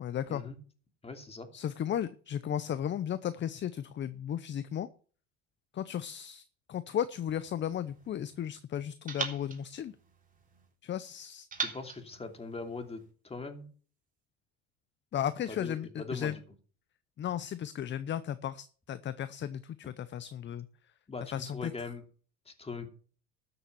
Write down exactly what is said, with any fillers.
On est Mmh d'accord? mh. Ouais, c'est ça. Sauf que moi, j'ai commencé à vraiment bien t'apprécier et te trouver beau physiquement quand tu res quand toi, tu voulais ressembler à moi. Du coup, est-ce que je serais pas juste tombé amoureux de mon style? Tu vois? C Tu penses que tu serais tombé amoureux de toi-même? Bah, après, tu Pas vois, de j'aime et pas de moi, du j'aime coup? non, si, parce que j'aime bien ta pars ta ta personne et tout, tu vois? Ta façon de Bah, ta tu me façon trouvais quand d'être. même tu te